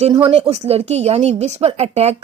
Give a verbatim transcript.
जिन्होंने उस लड़की यानी विश पर अटैक